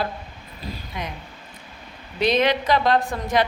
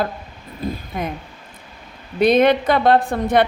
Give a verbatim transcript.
है। बेहद का बाप समझाता